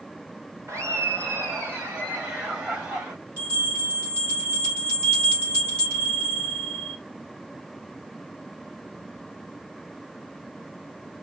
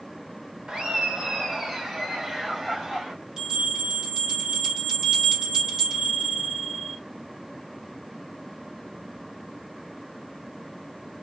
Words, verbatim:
(no speech)